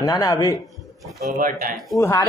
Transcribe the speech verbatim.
ना ना अभी ओवर टाइम वो हारे